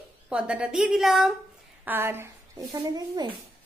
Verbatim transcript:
পর্দাটা দিয়ে দিলাম। আর এখানে দেখবে